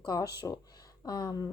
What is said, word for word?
кашу.